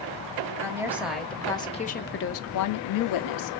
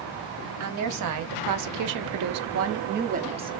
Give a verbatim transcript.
On their side, the prosecution produced one new witness,